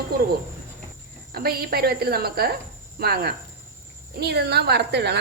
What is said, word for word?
കുറുകും. അപ്പോൾ ഈ പരുവത്തിൽ നമുക്ക് വാങ്ങാം. ഇനി ഇതൊന്ന് വറുത്തിടണം.